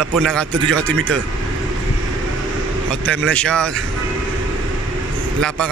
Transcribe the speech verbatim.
Ataupun enam ratus tujuh ratus meter. Hotel Malaysia lapan